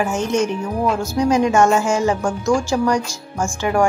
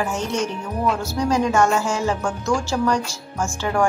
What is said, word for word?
कढ़ाई ले रही हूँ और उसमें मैंने डाला है लगभग दो चम्मच मस्टर्ड ऑयल।